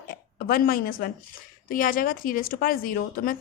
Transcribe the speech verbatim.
One minus one, तो ये आ जाएगा three raise to power zero. तो मैं